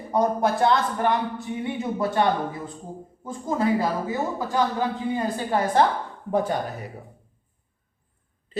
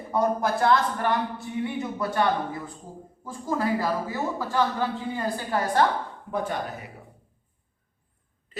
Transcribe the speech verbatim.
और पचास ग्राम चीनी जो बचा लोगे उसको उसको नहीं डालोगे, वो पचास ग्राम चीनी ऐसे का ऐसा बचा रहेगा।